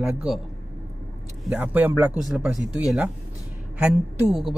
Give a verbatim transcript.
Laga. Dan apa yang berlaku selepas itu ialah hantu kepada